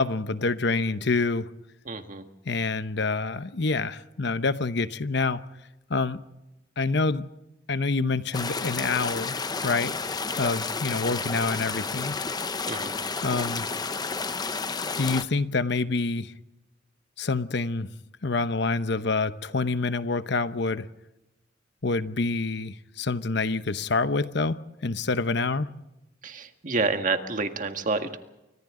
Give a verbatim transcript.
love them, but they're draining too. Mhm. And uh, yeah, no, definitely get you. Now, um, I know, I know you mentioned an hour, right, of you know working out and everything. Mhm. Um, do you think that maybe something around the lines of a twenty minute workout would would be something that you could start with though, instead of an hour? Yeah, in that late time slot.